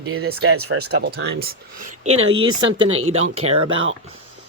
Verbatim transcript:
Do this, guys, first couple times. You know, use something that you don't care about.